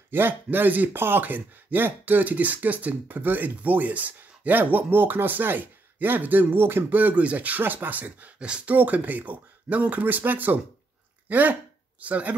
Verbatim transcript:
Yeah, nosy parking. Yeah, dirty, disgusting, perverted voyeurs. Yeah, what more can I say? Yeah, they're doing walking burglaries, they're trespassing, they're stalking people. No one can respect them. Yeah, so every